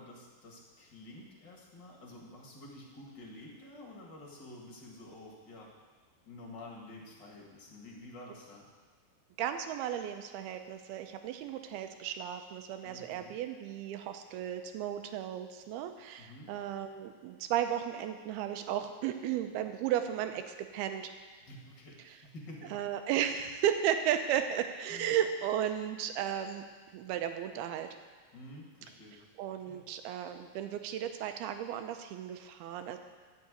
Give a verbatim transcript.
Das, das klingt erstmal, also hast du wirklich gut gelebt da oder war das so ein bisschen so auf ja, normalen Lebensverhältnissen? Wie, wie war das dann? Ganz normale Lebensverhältnisse. Ich habe nicht in Hotels geschlafen, es war mehr so Airbnb, Hostels, Motels. Ne? Mhm. Ähm, zwei Wochenenden habe ich auch beim Bruder von meinem Ex gepennt. Okay. Äh, und ähm, weil der wohnt da halt. Mhm. Verstehe. Und ähm, bin wirklich jede zwei Tage woanders hingefahren. Also